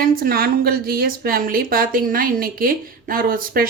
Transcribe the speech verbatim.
Friends, நான் உங்கள் GS family. பார்த்தீங்கன்னா இன்றைக்கி நான் ஒரு ஸ்பெஷல்